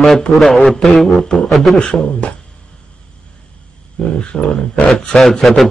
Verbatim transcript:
मैं पूरा होते ही वो तो अदृश्य हो गया। अच्छा अच्छा तो